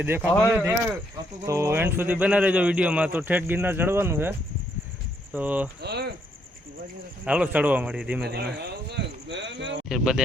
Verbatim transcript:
દેખાતું નથી તો એન્ડ સુધી બના રહેજો વિડીયોમાં. તો ઠેઠ ગિરનાર ચડવાનું છે તો હાલો ચડવા મળી ધીમે ધીમે.